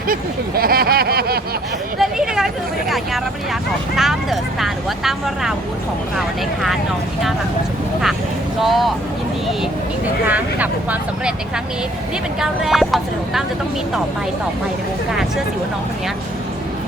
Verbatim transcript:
และนี่นะคะคือบรรยากาศงานรับปริญญาของตั้มเดอะสตาร์หรือว่าตั้มวราวุธของเรานะคะน้องที่น่ารักของชมพู่ค่ะก็ยินดีอีกหนึ่งครั้งกับความสำเร็จในครั้งนี้นี่เป็นก้าวแรกความสำเร็จของตั้มจะต้องมีต่อไปต่อไปในวงการเชื่อสิว่าน้องคนนี้